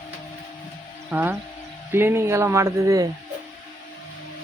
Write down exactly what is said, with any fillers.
ಹಾಂ ಕ್ಲೀನಿಂಗ್ ಎಲ್ಲ ಮಾಡ್ತಿದ್ದಿ